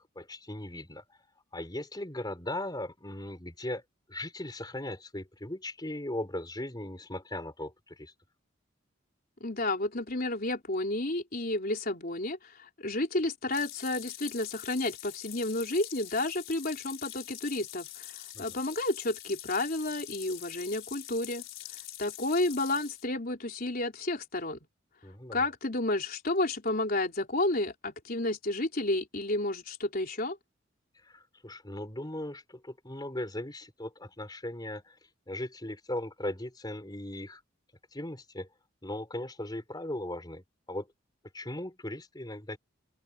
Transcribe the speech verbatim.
почти не видно. А есть ли города, м, где жители сохраняют свои привычки и образ жизни, несмотря на толпы туристов? Да, вот, например, в Японии и в Лиссабоне жители стараются действительно сохранять повседневную жизнь даже при большом потоке туристов. Э, Мгм. Помогают четкие правила и уважение к культуре. Такой баланс требует усилий от всех сторон. Ну да. Как ты думаешь, что больше помогает, законы, активность жителей или, может, что-то еще? Слушай, ну думаю, что тут многое зависит от отношения жителей в целом к традициям и их активности, но, конечно же, и правила важны. А вот почему туристы иногда